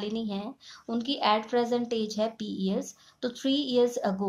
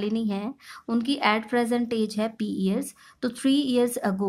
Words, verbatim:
शालिनी हैं, उनकी at present as है पी ईयर्स, तो थ्री ईयर्स अगो